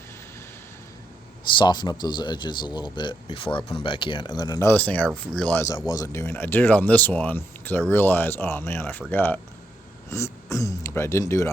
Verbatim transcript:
soften up those edges a little bit before I put them back in. And then another thing I realized I wasn't doing, I did it on this one because I realized, oh man, I forgot. But I didn't do it